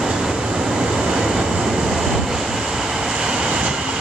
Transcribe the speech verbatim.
(no speech)